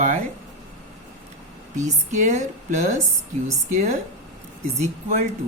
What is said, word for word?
by p square plus q square is equal to